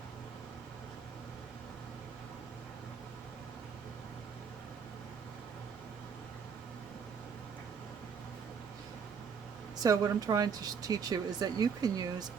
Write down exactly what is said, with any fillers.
So what I'm trying to teach you is that you can use